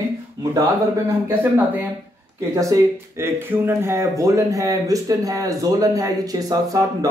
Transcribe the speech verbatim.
modal verb में हम कैसे बनाते हैं कि जैसे क्यूनन है, वोलन है, म्यूस्टन है, जोलन है, ये छह सात सात